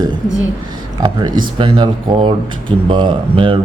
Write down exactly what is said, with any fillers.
জি আপনার spinal cord কিংবা মেরুদণ্ড